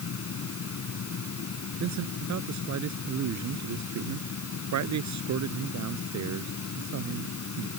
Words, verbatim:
Vincent, without the slightest allusion to this treatment, quietly escorted him downstairs and saw him